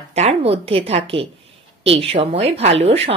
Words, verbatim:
তার মধ্যে থাকে। এই সময় ভালো